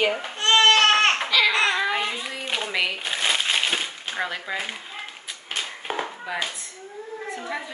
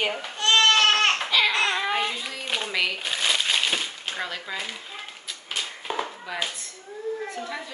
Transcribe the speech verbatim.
Yeah. I usually will make garlic bread, but sometimes